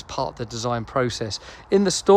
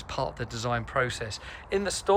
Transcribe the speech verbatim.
part of the design process. In the store